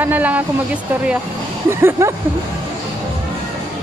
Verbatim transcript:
Na lang ako mag-istorya.